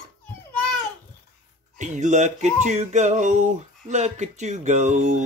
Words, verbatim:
Look at you go, look at you go.